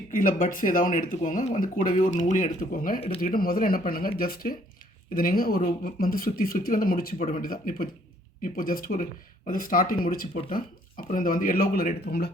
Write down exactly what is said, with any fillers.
இல்லை பட்ஸ் ஏதாவது ஒன்று எடுத்துக்கோங்க. வந்து கூடவே ஒரு நூலையும் எடுத்துக்கோங்க. எடுத்துக்கிட்டு முதல்ல என்ன பண்ணுங்கள், ஜஸ்ட்டு இதை நீங்கள் ஒரு வந்து சுற்றி சுற்றி வந்து முடிச்சு போட வேண்டியதான். இப்போ இப்போ ஜஸ்ட் ஒரு வந்து ஸ்டார்டிங் முடிச்சு போட்டேன். அப்புறம் இந்த வந்து எல்லோ கலர் எடுத்தோம்ல,